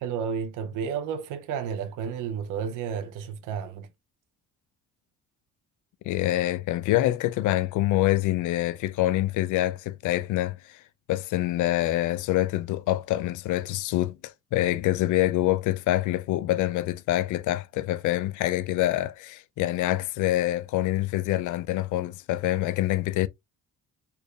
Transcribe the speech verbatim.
حلو أوي. طب ايه أغرب فكرة عن الأكوان المتوازية انت شفتها عامة؟ ي- كان في واحد كاتب عن كون موازي إن في قوانين فيزياء عكس بتاعتنا، بس إن آه، سرعة الضوء أبطأ من سرعة الصوت. آه، الجاذبية جوه بتدفعك لفوق بدل ما تدفعك لتحت، ففاهم حاجة كده. يعني عكس آه، قوانين الفيزياء اللي عندنا خالص، ففاهم أكنك بتعيش